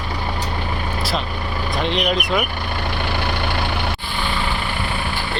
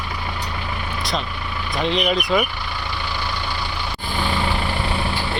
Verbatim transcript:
छान झालेली गाडी सळ.